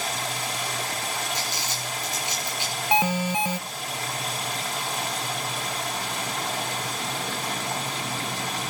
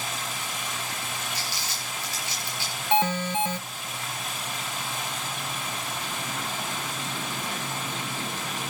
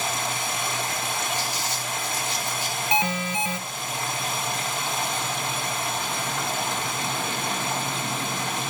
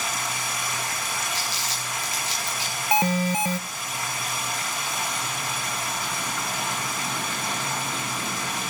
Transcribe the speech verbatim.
(no speech)